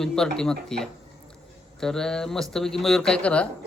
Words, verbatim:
party मागते या तर मस्तपैकी मयूर काय करा